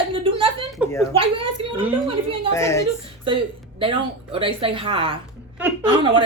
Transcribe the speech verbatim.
me to do nothing? Yeah. Why you asking me what I'm doing if you ain't gonna tell me to do? So they don't, or they say hi. I don't know what